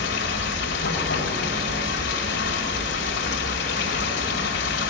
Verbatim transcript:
(no speech)